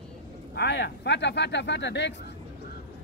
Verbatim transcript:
Haya, fata fata fata next.